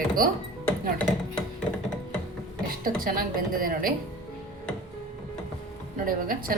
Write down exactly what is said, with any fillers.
ಬೇಕು ನೋಡಿ ಎಷ್ಟು ಚೆನ್ನಾಗಿ ಬೆಂದಿದೆ ನೋಡಿ ನೋಡಿ ಇವಾಗ ಚೆನ್ನಾಗಿ